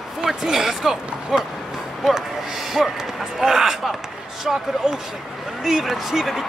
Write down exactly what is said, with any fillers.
fourteen, let's go. Work, work, work. That's all it's about. Shark of the ocean. Believe and achieve it.